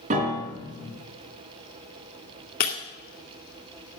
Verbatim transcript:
(no speech)